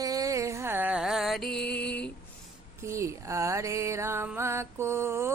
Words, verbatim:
हरि कि हरे राम को